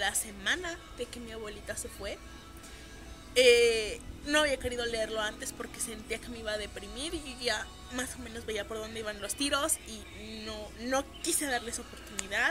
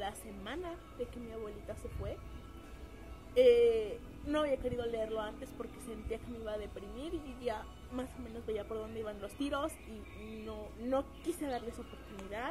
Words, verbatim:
la semana de que mi abuelita se fue. Eh, no había querido leerlo antes porque sentía que me iba a deprimir y ya más o menos veía por dónde iban los tiros y no, no quise darles oportunidad.